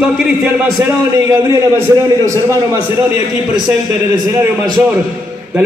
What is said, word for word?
Cristian Maceroni, Gabriela Maceroni, los hermanos Maceroni aquí presentes en el escenario mayor.